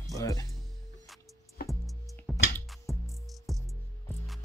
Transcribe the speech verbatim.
but